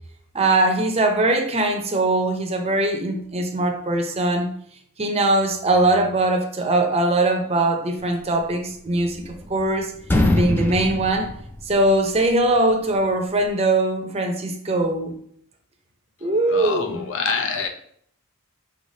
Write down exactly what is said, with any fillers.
Uh, he's a very kind soul. He's a very in- smart person. He knows a lot about of to- a, a lot about different topics, music, of course, being the main one. So say hello to our friendo Francisco. Woo! Oh, I,